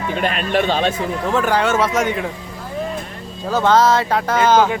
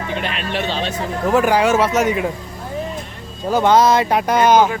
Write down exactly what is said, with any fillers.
तिकडे हँडलर झाला सुरू. ड्रायव्हर बसला तिकडे. चलो भाई टाटा.